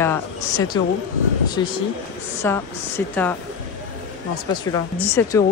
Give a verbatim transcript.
à sept euros, celui-ci. Ça, c'est à... Non, c'est pas celui-là. dix-sept euros.